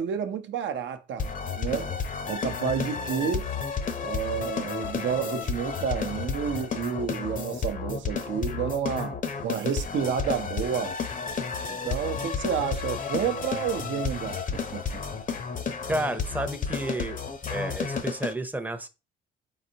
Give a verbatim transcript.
brasileira muito barata, né? É capaz de que uh, o dólar continue caindo e, e a nossa bolsa aqui dando uma, uma respirada boa. Então, o que, que você acha? Compra ou venda? Cara, sabe que é, especialista nessa